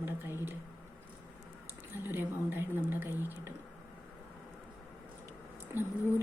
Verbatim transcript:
നമ്മുടെ കയ്യിൽ നല്ലൊരു എമൗണ്ടായിട്ട് നമ്മുടെ കയ്യിൽ കിട്ടും. നമ്മൾ